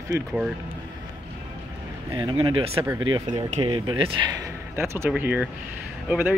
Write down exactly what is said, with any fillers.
food court. And I'm gonna do a separate video for the arcade, but it's that's what's over here. Over there